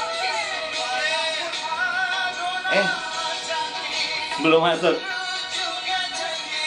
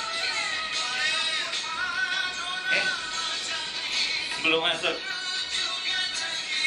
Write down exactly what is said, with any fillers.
Eh, belum masuk.